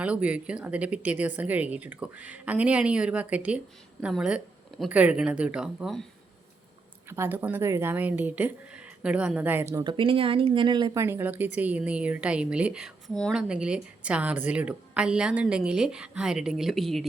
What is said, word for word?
നാൾ ഉപയോഗിക്കും, അതിൻ്റെ പിറ്റേ ദിവസം കഴുകിയിട്ടെടുക്കും. അങ്ങനെയാണ് ഈ ഒരു ബക്കറ്റ് നമ്മൾ കഴുകണത് കേട്ടോ. അപ്പോൾ അപ്പോൾ അതൊക്കെ ഒന്ന് കഴുകാൻ വേണ്ടിയിട്ട് ഇങ്ങോട്ട് വന്നതായിരുന്നു കേട്ടോ. പിന്നെ ഞാൻ ഇങ്ങനെയുള്ള പണികളൊക്കെ ചെയ്യുന്ന ഈ ഒരു ടൈമിൽ ഫോൺ എന്തെങ്കിലും ചാർജിലിടും, അല്ലാന്നുണ്ടെങ്കിൽ ആരുടെങ്കിലും വീഡിയോ